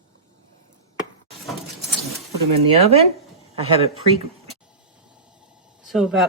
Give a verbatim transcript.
Put them in the oven. I have it pre. So about